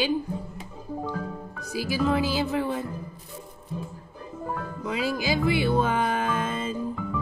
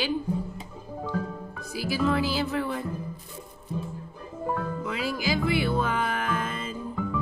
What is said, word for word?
Say good morning, everyone. Morning, everyone.